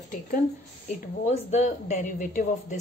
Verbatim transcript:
taken, it was the derivative of this